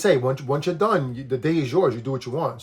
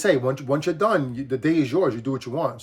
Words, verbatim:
say, once, once you're done, you, the day is yours. You do what you want.